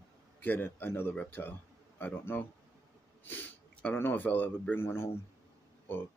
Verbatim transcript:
get a, another reptile. I don't know. I don't know if I'll ever bring one home or